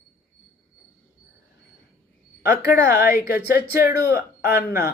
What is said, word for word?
అక్కడ ఇక చచ్చాడు అన్న